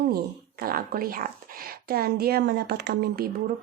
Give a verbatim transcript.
kalau aku lihat, dan dia mendapatkan mimpi buruk